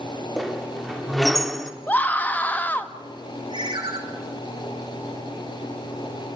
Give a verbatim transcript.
(no speech)